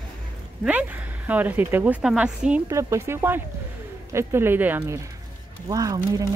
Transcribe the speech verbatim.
¿Ven? Ahora si te gusta más simple, pues igual. Esta es la idea, miren. Wow, miren.